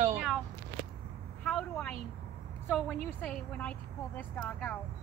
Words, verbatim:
Now, how do I, so when you say, when I pull this dog out,